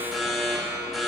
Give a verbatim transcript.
(no speech)